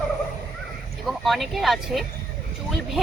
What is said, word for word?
এবং অনেকের আছে চুল